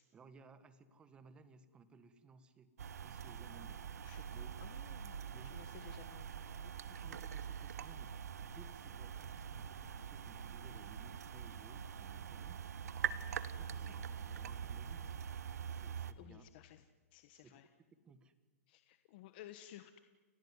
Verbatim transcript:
Alors, il y a assez proche de la Madeleine, il y a ce qu'on appelle le financier. C'est également Château. Ah, mais je ne sais, j'ai jamais entendu. Oui, c'est parfait, c'est vrai. Technique. Euh, surtout,